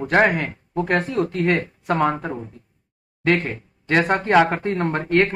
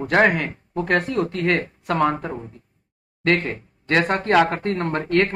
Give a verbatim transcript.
भुजाएं हैं वो कैसी होती है, समांतर होती है। देखें जैसा कि आकृति नंबर एक